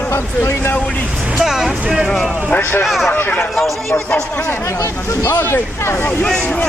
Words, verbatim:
Pan stoi na ulicy. Tak. Myślę, że za chwilę... Odejdź pan.